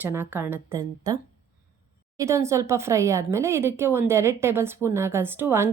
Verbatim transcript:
ಚೆನ್ನಾಗಿ ಕಾಣುತ್ತೆ ಅಂತ. ಇದೊಂದು ಸ್ವಲ್ಪ ಫ್ರೈ ಆದಮೇಲೆ ಇದಕ್ಕೆ ಒಂದೆರಡು ಟೇಬಲ್ ಸ್ಪೂನ್ ಆಗೋಷ್ಟು ವಾಂಗಿ